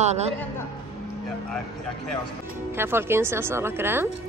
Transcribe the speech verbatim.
Ja, folkens, jeg sa dere det.